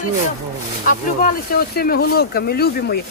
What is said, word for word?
Оплювалися оцими головками, любі мої.